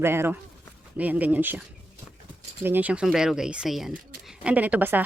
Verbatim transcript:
sombrero. Ganyan, ganyan siya. Ganyan siyang sombrero guys. Ayan. And then ito basahan.